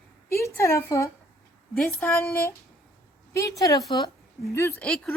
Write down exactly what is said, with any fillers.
Bir tarafı desenli, bir tarafı düz ekru